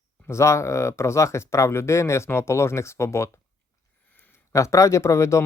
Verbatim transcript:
за, про захист прав людини і основоположних свобод. Насправді, про відомий